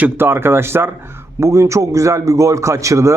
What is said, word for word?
çıktı arkadaşlar. Bugün çok güzel bir gol kaçırdı.